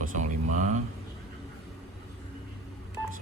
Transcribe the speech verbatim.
nol lima